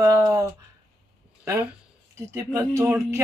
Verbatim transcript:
Hein? T'étais pas ton le